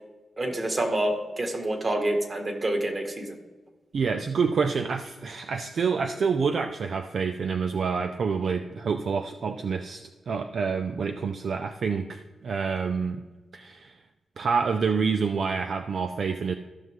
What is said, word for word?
into the summer, get some more targets, and then go again next season? Yeah, it's a good question. I, I still I still would actually have faith in him as well. I'm probably hopeful optimist uh, um, when it comes to that. I think um, part of the reason why I have more faith in it